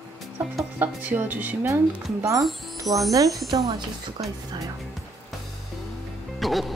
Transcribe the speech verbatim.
싹싹싹 지워주시면 금방 도안을 수정하실 수가 있어요.